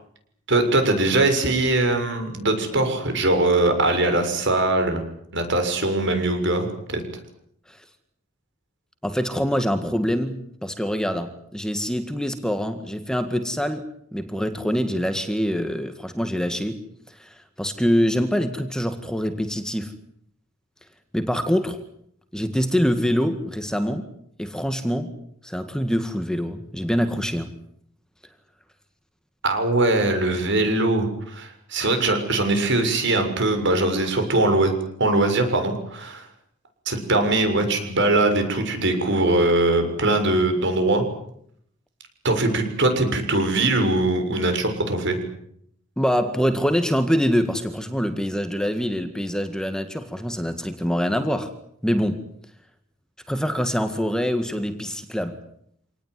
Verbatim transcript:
Toi, toi, t'as déjà essayé euh, d'autres sports, genre euh, aller à la salle, natation, même yoga, peut-être? En fait, je crois, moi, j'ai un problème parce que regarde, hein, j'ai essayé tous les sports, hein. J'ai fait un peu de salle, mais pour être honnête, j'ai lâché. Euh, franchement, j'ai lâché parce que j'aime pas les trucs tu vois, genre trop répétitifs. Mais par contre, j'ai testé le vélo récemment et franchement, c'est un truc de fou le vélo, hein. J'ai bien accroché, hein. Ah ouais, le vélo. C'est vrai que j'en j'en ai fait aussi un peu, bah, j'en faisais surtout en, loi- en loisir, pardon. Ça te permet, ouais, tu te balades et tout, tu découvres euh, plein de d'endroits. T'en fais plus, toi, t'es plutôt ville ou, ou nature quand t'en fais? Bah, pour être honnête, je suis un peu des deux parce que franchement, le paysage de la ville et le paysage de la nature, franchement, ça n'a strictement rien à voir. Mais bon, je préfère quand c'est en forêt ou sur des pistes cyclables.